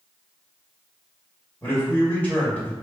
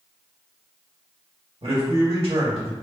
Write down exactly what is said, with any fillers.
But if we return to the